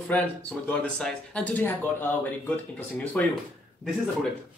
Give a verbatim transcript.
Friends, Sumit Gaur this side, and today I've got a very good interesting news for you. This is the product